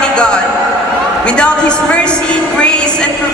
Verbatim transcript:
God. Without His mercy, grace, and